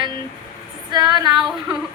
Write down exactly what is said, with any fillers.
तिचं नाव